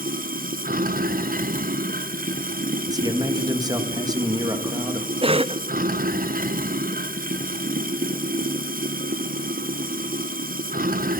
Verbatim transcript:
As he imagined himself passing near a crowd of